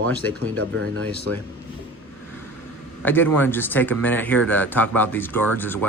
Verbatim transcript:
Wash, they cleaned up very nicely. I did want to just take a minute here to talk about these guards as well.